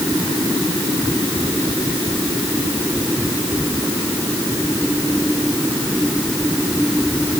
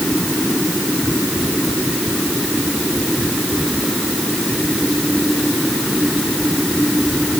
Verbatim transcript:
(no speech)